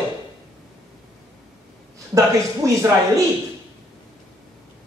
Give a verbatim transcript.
Dacă îi spui izraelit,